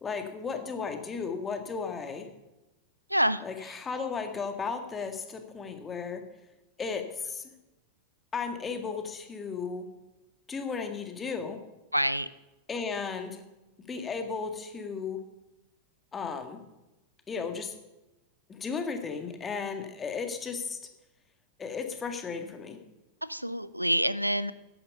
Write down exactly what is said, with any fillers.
like, what do I do? What do I like, how do I go about this to the point where it's I'm able to do what I need to do and be able to, um, you know, just do everything. And it's just, it's frustrating for me.